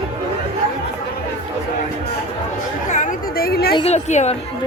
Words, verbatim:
আমি তো দেখি না এগুলো কি আবার